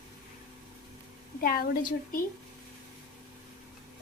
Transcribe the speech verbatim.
ଦାଉଡ଼ ଝୁଟି